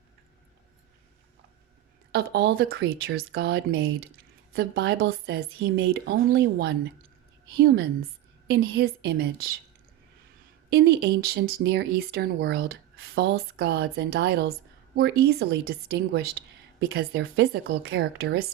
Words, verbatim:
Of all the creatures God made, the Bible says he made only one, humans, in his image. In the ancient Near Eastern world, false gods and idols were easily distinguished because their physical characteristics